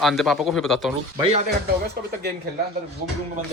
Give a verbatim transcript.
आंदे पापा को फिर बताता हूँ भाई। आधे घंटा हो गया इसको अभी तक गेम खेल रहा है अंदर, घूम घूम के बंद